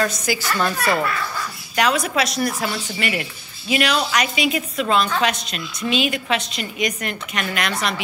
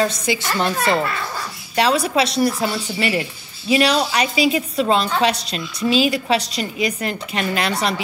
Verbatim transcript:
are six months old? That was a question that someone submitted. You know, I think it's the wrong question. To me, the question isn't, can an Amazon be